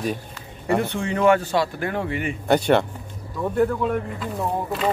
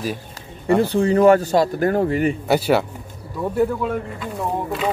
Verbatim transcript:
जी ਇਹਨੂੰ ਸੂਈ ਨੂੰ ਅੱਜ ਸੱਤ ਦਿਨ ਹੋ ਗਏ ਜੀ। ਅੱਛਾ ਦੁੱਧ ਇਹਦੇ ਕੋਲ ਵੀ ਜੀ ਨੌ ਕਿਲੋ